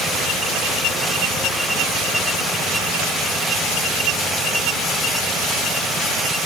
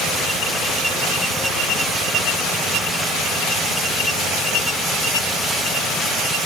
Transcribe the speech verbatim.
(no speech)